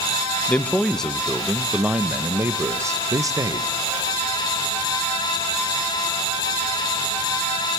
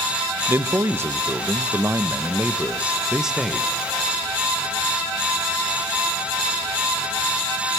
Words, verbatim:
The employees of the building, the linemen and laborers, they stayed.